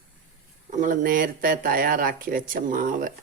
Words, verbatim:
നമ്മൾ നേരത്തെ തയ്യാറാക്കി വെച്ച മാവ്